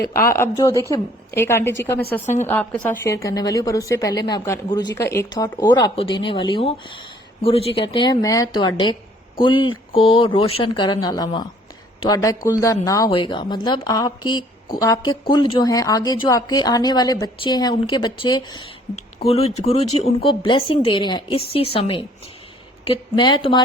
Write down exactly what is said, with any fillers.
अब जो देखिए, एक आंटी जी का मैं सत्संग आपके साथ शेयर करने वाली हूँ, पर उससे पहले मैं आपका गुरु जी का एक थॉट और आपको देने वाली हूँ। गुरु जी कहते हैं, मैं तुहाडे कुल को रोशन करन वाला वां, तुहाडा कुल दा ना होएगा। मतलब आपकी आपके कुल जो हैं, आगे जो आपके आने वाले बच्चे हैं, उनके बच्चे गुरु गुरु जी उनको ब्लेसिंग दे रहे हैं इसी समय कि मैं तुम्हारे